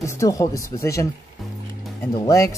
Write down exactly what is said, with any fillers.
It still hold its position, and the legs